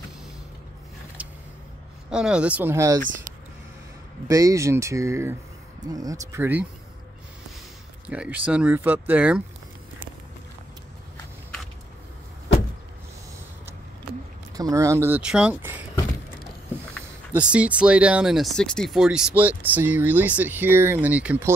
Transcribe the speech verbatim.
Oh no, this one has beige interior. Oh, that's pretty. Got your sunroof up there. Coming around to the trunk. The seats lay down in a sixty forty split, so you release it here and then you can pull